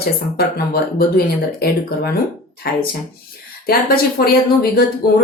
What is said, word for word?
છે, સંપર્ક નંબર બધું એની અંદર એડ કરવાનું થાય છે. ત્યાર પછી ફરિયાદનું વિગત